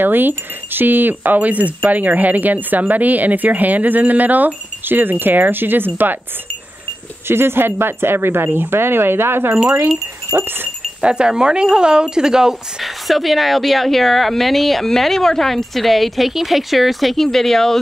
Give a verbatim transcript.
Lily, she always is butting her head against somebody, and if your hand is in the middle, she doesn't care. She just butts. She just head butts everybody. But anyway, that is our morning. Whoops. That's our morning hello to the goats. Sophie and I will be out here many, many more times today, taking pictures, taking videos.